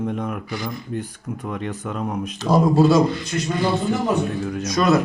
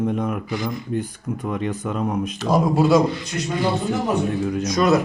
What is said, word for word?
Arkadan bir sıkıntı var. Ya saramamıştı. Abi burada bu. Çeşmenin altında mı? Göreceğim. Şurada.